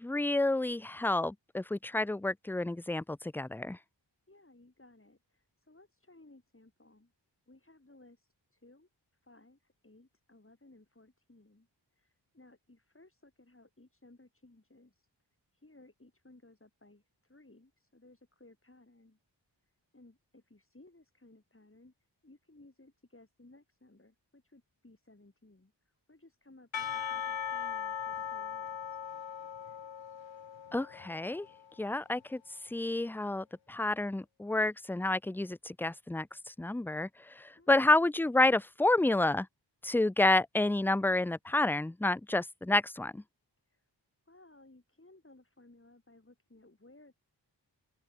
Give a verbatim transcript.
really help if we try to work through an example together. Yeah, you got it. So let's try an example. We have the list two, five, eight, eleven, and fourteen. Now, you first look at how each number changes. Here, each one goes up by three, so there's a clear pattern. And if you see this kind of pattern, you can use it to guess the next number, which would be seventeen, or just come up with a simple formula for the whole list. Okay. Yeah, I could see how the pattern works and how I could use it to guess the next number. But how would you write a formula to get any number in the pattern, not just the next one? Well, you can build a formula by looking at where